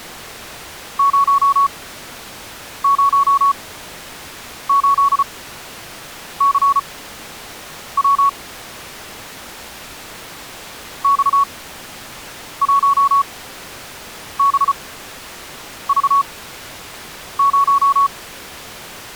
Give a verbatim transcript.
(no speech)